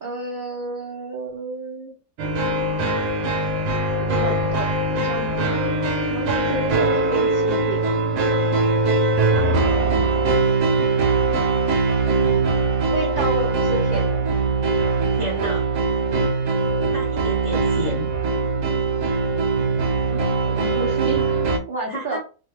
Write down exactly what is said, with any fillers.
呃，有的，好像没有，好像是冰淇淋。味道都不是甜的，甜的，带一点点咸。不是，哇，这个